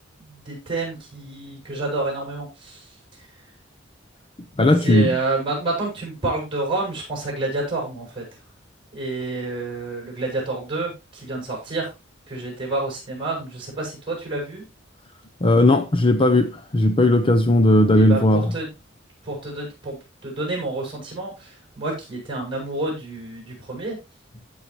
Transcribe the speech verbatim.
des thèmes qui, que j'adore énormément. Ah là, tu... euh, maintenant que tu me parles de Rome, je pense à Gladiator, moi, en fait. Et euh, le Gladiator deux qui vient de sortir, que j'ai été voir au cinéma. Je sais pas si toi tu l'as vu. Euh, non, je l'ai pas vu. J'ai pas eu l'occasion de- Et d'aller le bah voir. pour te, pour te, don- pour te donner mon ressentiment, moi qui étais un amoureux du, du premier,